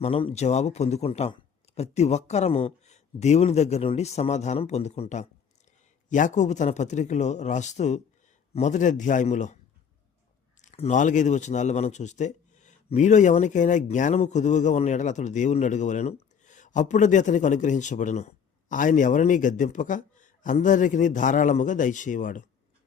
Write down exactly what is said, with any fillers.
మనం జవాబు పొందుకుంటాం. ప్రతి ఒక్కరము దేవుని దగ్గర నుండి సమాధానం పొందుకుంటాం. యాకోబు తన పత్రికలో రాస్తూ మొదటి అధ్యాయములో నాలుగైదు వచనాల్లో మనం చూస్తే, మీలో ఎవరికైనా జ్ఞానము కొదువుగా ఉన్న ఎడల అతడు దేవుణ్ణి అడగవలెను, అప్పుడు అది అతనికి అనుగ్రహించబడును. ఆయన ఎవరిని గద్దెంపక అందరికీ ధారాళముగా దయచేవాడు.